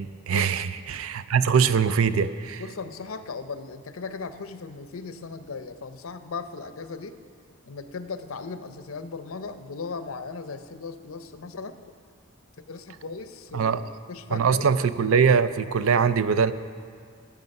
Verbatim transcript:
عايز اخش في المفيد يعني. بص انصحك، عقبال انت كده كده هتخش في المفيد السنه الجايه، فانصحك بقى في الاجازه دي انك تبدا تتعلم اساسيات برمجه بلغه معينه زي السي بلس بلس مثلا، تدرسها كويس، آه، انا تخش فيها انا اصلا في جامعه. الكليه في الكليه عندي بدل